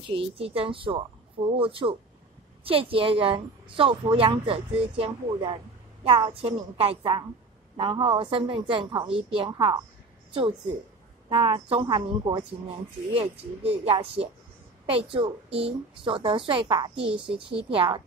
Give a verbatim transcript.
局稽征所服务处，切结人、受抚养者之监护人要签名盖章，然后身份证统一编号、住址，那中华民国几年几月几日要写，备注一所得税法第十七条